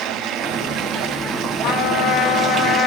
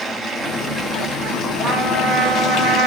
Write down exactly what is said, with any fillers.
(no speech)